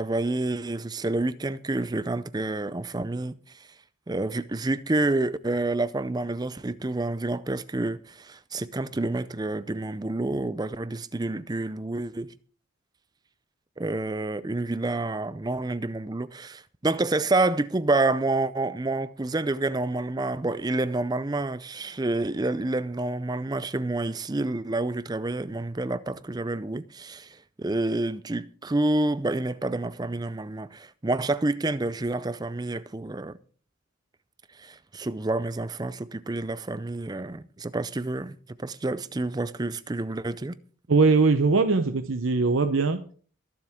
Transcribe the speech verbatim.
Travailler, c'est le week-end que je rentre euh, en famille. Euh, vu, vu que euh, la femme de ma maison se trouve à environ presque cinquante kilomètres de mon boulot, bah, j'avais décidé de, de louer euh, une villa non loin de mon boulot. Donc c'est ça, du coup, bah, mon, mon cousin devrait normalement, bon, il est normalement chez, il est, il est normalement chez moi ici, là où je travaillais, mon nouvel appart que j'avais loué. Et du coup, bah, il n'est pas dans ma famille normalement. Moi, chaque week-end, je rentre à la famille pour euh, s'oc- voir mes enfants, s'occuper de la famille. Euh, je sais pas si tu veux, je sais pas si tu, si tu vois ce que, ce que je voulais dire. Oui, oui, je vois bien ce que tu dis, je vois bien.